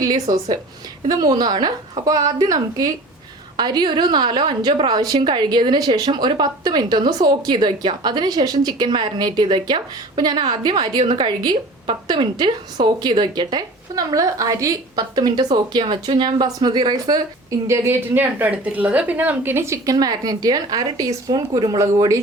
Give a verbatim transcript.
Chilli sauce, ഇത് മൂന്നാണ്. അപ്പോൾ ആദ്യം നമുക്ക് ഈ അരി ഒരു നാലോ അഞ്ചോ പ്രാവശ്യം കഴുകിയതിന് ശേഷം ഒരു പത്ത് മിനിറ്റ് ഒന്ന് സോക്ക് ചെയ്ത് വയ്ക്കാം. അതിനുശേഷം ചിക്കൻ മാരിനേറ്റ് ചെയ്ത് വയ്ക്കാം. അപ്പോൾ ഞാൻ ആദ്യം അരി ഒന്ന് കഴുകി പത്ത് മിനിറ്റ് സോക്ക് ചെയ്ത് വയ്ക്കട്ടെ. അപ്പോൾ നമ്മൾ അരി പത്ത് മിനിറ്റ് സോക്ക് ചെയ്യാൻ വെച്ചു. ഞാൻ ബസ്മതി റൈസ് ഇന്ത്യ ഗേറ്റിൻ്റെ ആണ് എടുത്തിട്ടുള്ളത്. പിന്നെ നമുക്കിനി ചിക്കൻ മാരിനേറ്റ് ചെയ്യാൻ അര ടീസ്പൂൺ കുരുമുളക് പൊടി